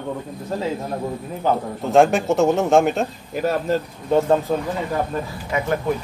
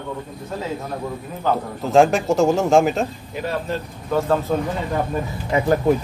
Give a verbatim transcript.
গরু কিনতে চাইলে এই ধরনের গরু কিনেই পালতে হবে। তো জাহিদ ভাই কত বললেন দাম? এটা এটা আপনার দর দাম চলবে না, এটা আপনার এক লাখ